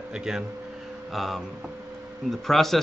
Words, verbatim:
again. Um, the process